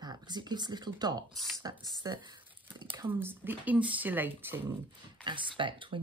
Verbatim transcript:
that because it gives little dots. That's the, it comes, the insulating aspect when